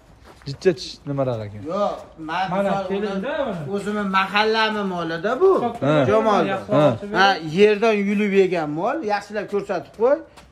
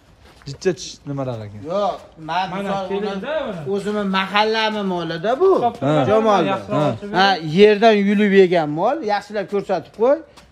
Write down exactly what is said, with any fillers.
Jicha nimalar ekan? Yo'q, mana kelingda mana. O'zimiz mahallamiz molida bu. Jamoat. Ha, yerdan yulib yegan mol, yaxshilab ko'rsatib qo'y.